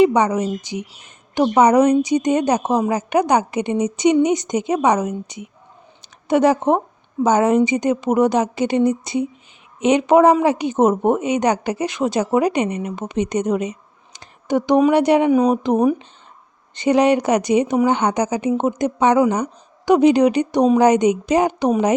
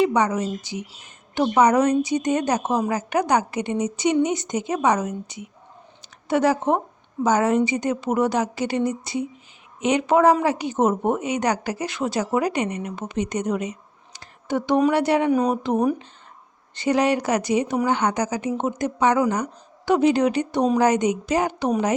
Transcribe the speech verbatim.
বারো ইঞ্চি। তো বারো ইঞ্চিতে দেখো আমরা একটা দাগ কেটে নিচ্ছি নিচ থেকে বারো ইঞ্চি। তো দেখো বারো ইঞ্চিতে পুরো দাগ কেটে নিচ্ছি। এরপর আমরা কি করব, এই দাগটাকে সোজা করে টেনে নেব ফিতে ধরে। তো তোমরা যারা নতুন সেলাইয়ের কাজে তোমরা হাতা কাটিং করতে পারো না, তো ভিডিওটি তোমরাই দেখবে আর তোমরাই